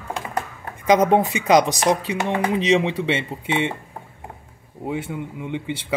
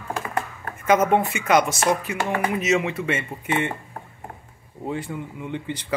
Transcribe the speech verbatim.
Ficava bom, ficava, só que não unia muito bem, porque hoje no, no liquidificador